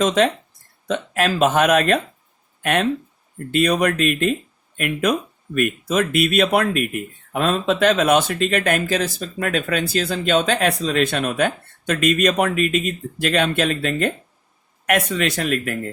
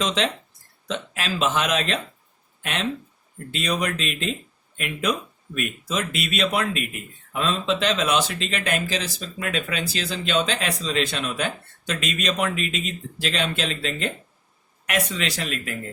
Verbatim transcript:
होता है, तो m बाहर आ गया, m d over D T into we, तो D we upon D T. अब हमें पता है वेलोसिटी का टाइम के रिस्पेक्ट में डिफरेंशिएशन क्या होता है, एक्सेलरेशन होता है, तो D we upon D T की जगह हम क्या लिख देंगे, एक्सेलरेशन लिख देंगे।